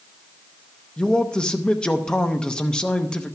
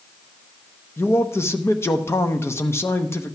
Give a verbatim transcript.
You ought to submit your tongue to some scientific